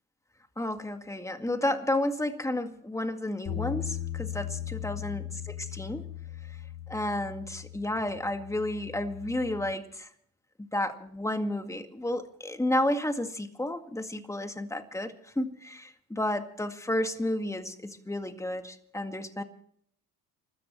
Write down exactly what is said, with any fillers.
Oh, okay, okay, yeah. No, that that one's like kind of one of the new ones because that's two thousand sixteen. And yeah, I, I really, I really liked that one movie. Well, now it has a sequel. The sequel isn't that good, but the first movie is is really good. And there's been